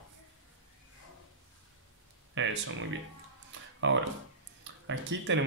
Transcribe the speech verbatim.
Eso, muy bien. Ahora, aquí tenemos